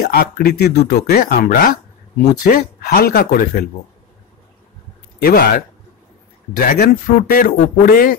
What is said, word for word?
আকৃতি দুটোকে আমরা মুছে হালকা করে ফেলবো। এবার ড্রাগন ফ্রুটের ওপরে